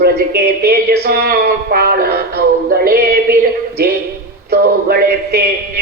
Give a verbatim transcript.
सूरज के तेज सो पाला गले बिल जे तो गले ते